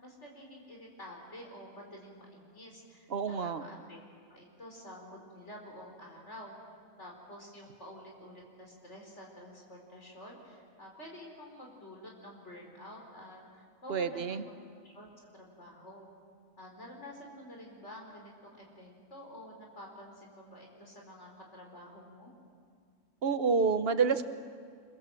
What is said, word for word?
Mas nagiging iritable o madaling mainis. Oo nga. Nakakaapekto ito sa mood nila buong araw. Tapos yung paulit-ulit na stress sa transportasyon, ah, puwede itong magdulot ng burnout at mawalan ng Puwede. motibasyon sa trabaho. Ah, naranasan mo na rin ba ang ganitong epekto o napapansin mo ba ito sa mga katrabaho mo? Oo, madalas